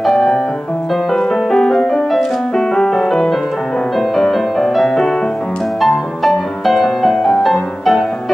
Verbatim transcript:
(no speech)